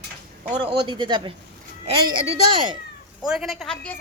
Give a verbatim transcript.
ওর ও দিতে যাবে। এই দিদা ওর এখানে একটা হাত দিয়ে